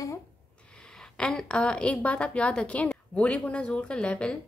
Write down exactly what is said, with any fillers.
है। And uh, एक बात आप याद रखें, वोडाफोनाज़ोल का लेवल